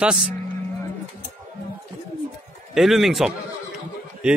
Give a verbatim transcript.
bittasi ellik ming so'm.